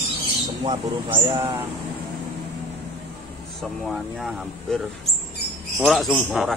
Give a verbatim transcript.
Semua burung saya semuanya hampir morak semua.